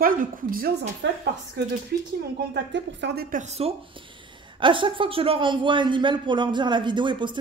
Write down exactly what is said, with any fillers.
poil de coudeuse en fait, parce que depuis qu'ils m'ont contacté pour faire des persos, à chaque fois que je leur envoie un email pour leur dire la vidéo est postée